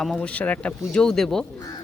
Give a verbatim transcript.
অমাবস্যার একটা পুজোও দেব।